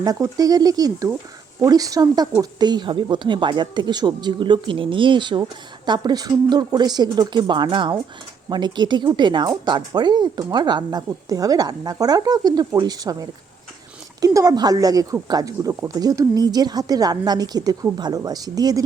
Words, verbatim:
রান্না করতে গেলে কিন্তু পরিশ্রমটা করতেই হবে। প্রথমে বাজার থেকে সবজিগুলো কিনে নিয়ে এসো, তারপরে সুন্দর করে সেগুলোকে বানাও, মানে কেটে কুটে নাও, তারপরে তোমার রান্না করতে হবে। রান্না করাটাও কিন্তু পরিশ্রমের, কিন্তু আমার ভালো লাগে খুব কাজগুলো করতে, যেহেতু নিজের হাতে রান্না আমি খেতে খুব ভালোবাসি। দিয়ে দিলাম